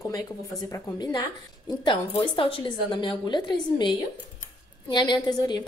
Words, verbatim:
como é que eu vou fazer pra combinar. Então, vou estar utilizando a minha agulha três e meio e a minha tesourinha